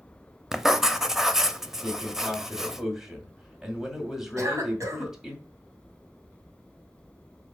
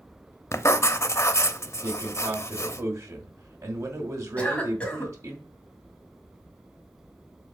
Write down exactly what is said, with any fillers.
Take it out to the ocean. And when it was ready, they put it in